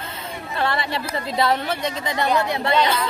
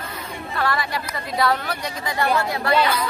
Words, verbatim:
Kalau anaknya bisa di download ya kita download ya, ya Bang. Iya ya.